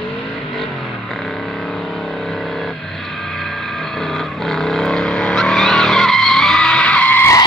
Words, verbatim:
(no speech)